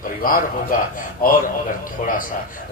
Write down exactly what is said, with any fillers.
परिवार होगा और अगर थोड़ा सा